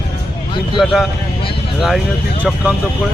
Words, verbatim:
কিন্তু একটা রাজনৈতিক চক্রান্ত করে